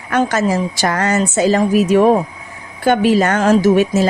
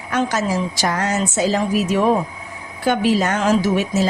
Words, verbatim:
ang kanyang tiyan sa ilang video, kabilang ang duet nila